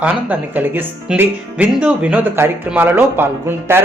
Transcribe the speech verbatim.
ఆనందాన్ని కలిగిస్తుంది. విందు వినోద కార్యక్రమాలలో పాల్గొంటారు.